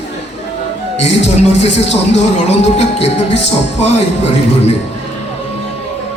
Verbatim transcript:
এই জন্ମ ସେ ସେ ସନ୍ଦେହ ରଳନ୍ଦଟା କେବେ ବି ସଫା ହେଇପାରିବନି।